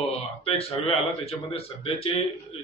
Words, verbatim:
आता एक सर्वे आला, त्याच्यामध्ये सध्याचे